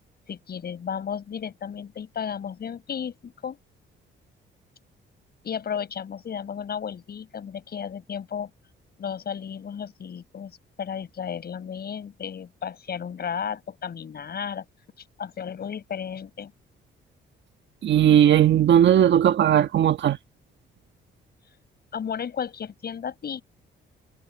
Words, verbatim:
Si quieres, vamos directamente y pagamos en físico y aprovechamos y damos una vueltica. Mira que hace tiempo no salimos así como es para distraer la mente, pasear un rato, caminar, hacer algo diferente. ¿Y en dónde te toca pagar como tal? Amor, en cualquier tienda a ti.